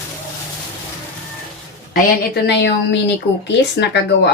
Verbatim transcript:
Ayan, ito na yung mini cookies. Nakagawa